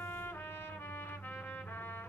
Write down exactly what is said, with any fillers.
(no speech)